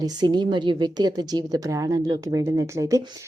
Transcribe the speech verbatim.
సినీ మరియు వ్యక్తిగత జీవిత ప్రయాణంలోకి వెళ్ళినట్లయితే